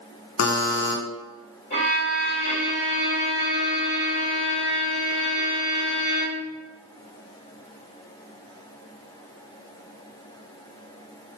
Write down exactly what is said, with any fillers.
(no speech)